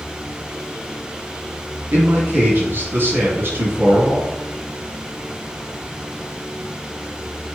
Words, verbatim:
In my cages, the sand is too far off.